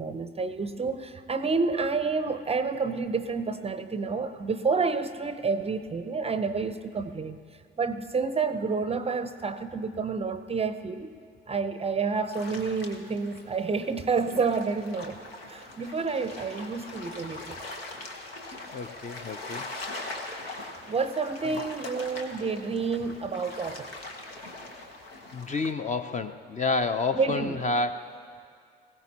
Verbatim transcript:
honest. I used to, I mean, I am I am a completely different personality now. Before I used to eat everything. I never used to complain. But since I've grown up, I have started to become a naughty, I feel. I, I have so many things I hate as an adult now. Before I, I used to eat everything. Okay, okay. What's something you daydream about often? Dream often. Yeah, I often Daydream. had.